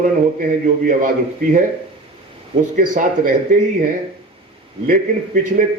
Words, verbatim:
होते हैं, जो भी आवाज उठती है उसके साथ रहते ही हैं, लेकिन पिछले